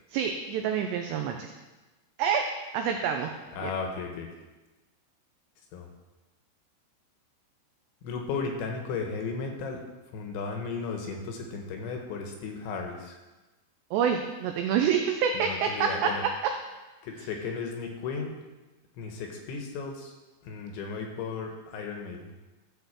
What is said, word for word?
Sí, yo también pienso en Manchester. ¡Eh! Aceptamos. Ah, ok, ok. Listo. Grupo británico de heavy metal fundado en mil novecientos setenta y nueve por Steve Harris. Uy, no tengo ni idea. Que sé que no es ni Queen, ni Sex Pistols. Yo me voy por Iron Maiden.